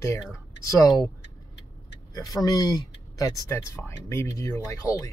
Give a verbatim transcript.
there. So for me, that's that's fine. Maybe you're like, holy